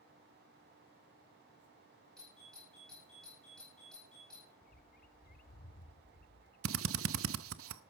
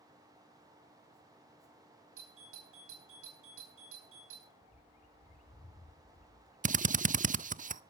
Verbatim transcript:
(no speech)